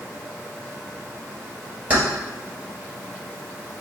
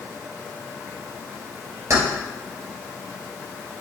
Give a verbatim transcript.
(no speech)